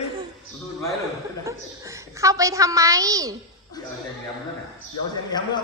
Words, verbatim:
เข้าไปทำไมเดี๋ยวแจงแหลมนั่นน่ะเดี๋ยวแจงแหลม